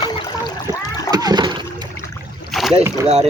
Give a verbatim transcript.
Guys, mag-aari